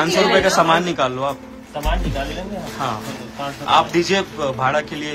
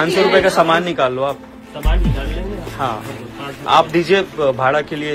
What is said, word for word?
पाँच सौ रुपए का सामान निकाल लो आप। सामान निकाल लेंगे। हाँ, आप दीजिए भाड़ा के लिए।